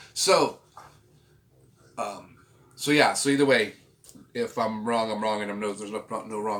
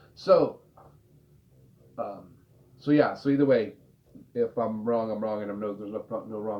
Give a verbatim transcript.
So, um, so yeah, so either way, if I'm wrong, I'm wrong, and I'm no, there's no, no wrong